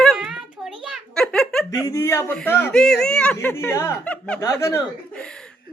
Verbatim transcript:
ਥੋੜੀ ਆ ਦੀਦੀ ਆ ਪੁੱਤ ਦੀਦੀ ਆ ਦੀਦੀ ਆ ਗਗਨ